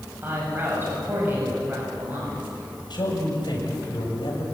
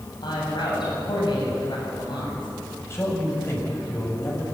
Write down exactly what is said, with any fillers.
I'm proud to coordinate with Radical Minds. So you think you'll never